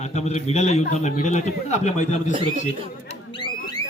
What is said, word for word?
आता मात्र मिडाला येऊन थांबला. मिडाला तो पण आपल्या मैदानामध्ये सुरक्षित.